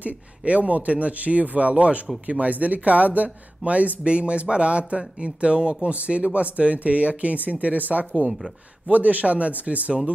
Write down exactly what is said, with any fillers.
é uma alternativa, lógico, que mais delicada, mas bem mais barata, então aconselho bastante aí a quem se interessar a compra. Vou deixar na descrição do